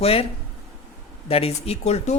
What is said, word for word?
square, that is equal to